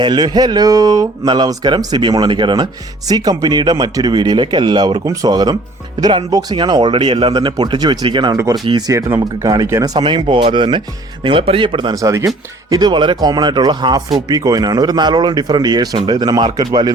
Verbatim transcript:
Hello hello നല്ല നമസ്കാരം, C B മുളനിക്കാടാണ്. C കമ്പനിയുടെ മറ്റൊരു വീഡിയോയിലേക്ക് എല്ലാവർക്കും സ്വാഗതം. ഇതൊരു അൺബോക്സിംഗ് ആണ്. ഓൾറെഡി എല്ലാം തന്നെ പൊട്ടിച്ച് വെച്ചിരിക്കുകയാണ്. അതുകൊണ്ട് കുറച്ച് ഈസി ആയിട്ട് നമുക്ക് കാണിക്കാൻ, സമയം പോകാതെ തന്നെ നിങ്ങളെ പരിചയപ്പെടുത്താൻ സാധിക്കും. ഇത് വളരെ കോമൺ ആയിട്ടുള്ള ഹാഫ് റുപ്പി കോയിനാണ്. ഒരു നാലോളം ഡിഫറെൻറ്റ് ഇയേഴ്സ് ഉണ്ട്. ഇതിൻ്റെ മാർക്കറ്റ് വാല്യൂ